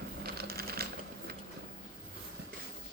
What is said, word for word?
(no speech)